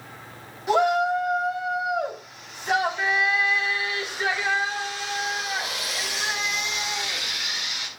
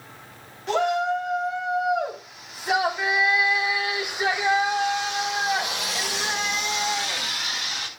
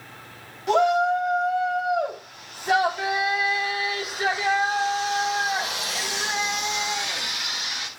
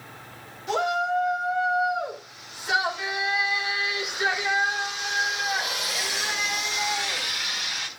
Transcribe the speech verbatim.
Selfie sugar!